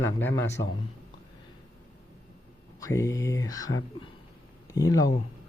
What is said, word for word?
หลังได้มาสองโอเคครับทีนี้เรา